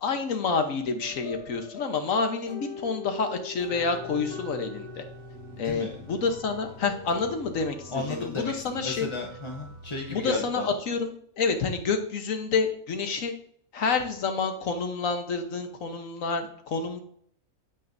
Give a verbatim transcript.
aynı maviyle bir şey yapıyorsun ama mavinin bir ton daha açığı veya koyusu var elinde. Ee, bu da sana, heh, anladın mı demek istediğimi? Bu da sana mesela, şey, şey gibi bu da sana bana. atıyorum. Evet, hani gökyüzünde güneşi her zaman konumlandırdığın konumlar konum